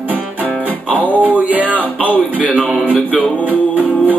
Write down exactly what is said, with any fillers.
Oh yeah, always been on the go.